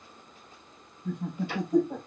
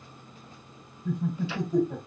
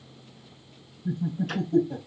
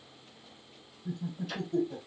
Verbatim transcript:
(no speech)